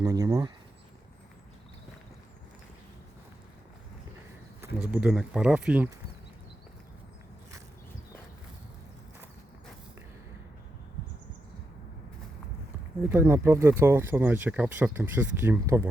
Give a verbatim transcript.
Нема. У нас будинок парафії. I tak naprawdę to, co najciekawsze w tym wszystkim, to